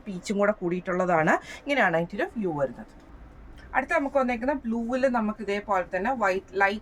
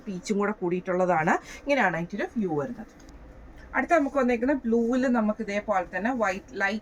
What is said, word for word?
പീച്ചും കൂടെ കൂടിയിട്ടുള്ളതാണ്. ഇങ്ങനെയാണ് അതിൻ്റെ ഒരു വ്യൂ വരുന്നത്. അടുത്ത നമുക്ക് വന്നിരിക്കുന്ന ബ്ലൂവിൽ നമുക്ക് ഇതേപോലെ തന്നെ വൈറ്റ് ലൈറ്റ്